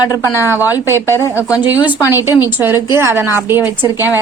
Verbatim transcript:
Order பண்ண wallpaper கொஞ்சம் use பண்ணிட்டு மிச்சம் இருக்கு, அதை நான் அப்படியே வச்சிருக்கேன்.